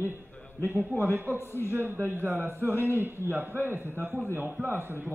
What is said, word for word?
Les concours avec Oxygène d'Aïda, la Serénée qui après s'est imposée en place.